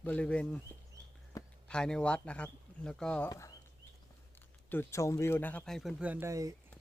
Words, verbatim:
บริเวณภายในวัดนะครับแล้วก็จุดชมวิวนะครับให้เพื่อนๆได้